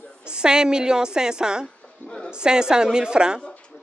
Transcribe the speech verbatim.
cinq millions cinq cent cinq cent mille francs